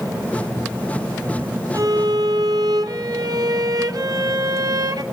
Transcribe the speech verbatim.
(no speech)